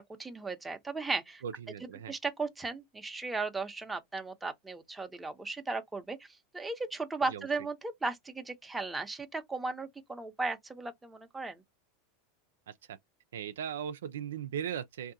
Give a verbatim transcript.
কঠিন হয়ে যায়। তবে হ্যাঁ, কঠিন আপনি হয়ে যেহেতু যাবে। হ্যাঁ। চেষ্টা করছেন, নিশ্চয়ই আরো দশ জন আপনার মতো আপনি উৎসাহ দিলে অবশ্যই তারা করবে। তো এই যে ছোট জি, বাচ্চাদের অবশ্যই। মধ্যে প্লাস্টিকের যে খেলনা, সেটা কমানোর কি কোনো উপায় আছে বলে আপনি মনে করেন? আচ্ছা। হ্যাঁ, এটা অবশ্য দিন, দিন বেড়ে যাচ্ছে।